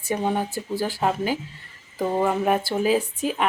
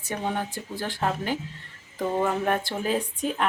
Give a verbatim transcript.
মনে হচ্ছে পুজোর সামনে। তো আমরা চলে এসেছি।